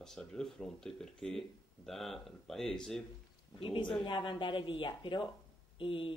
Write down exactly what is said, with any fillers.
Passaggio del fronte perché dal paese dove... bisognava andare via, però i